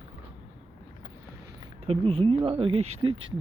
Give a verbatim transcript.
Tabii uzun yıllar geçti.